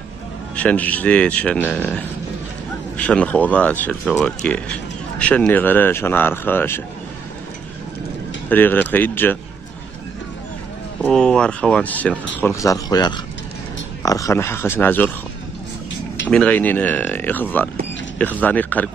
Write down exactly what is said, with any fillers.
شن جديد شن شن خوضات شن فواكه شن غراش شن عرخاش ريغ ريجا وعرخوان السين خون خزار خويا عرخ عرخ انا حخس نعزور من غينين يخضر يخضاني قرك